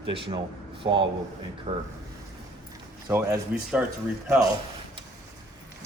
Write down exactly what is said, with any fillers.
additional fall will incur. So as we start to repel,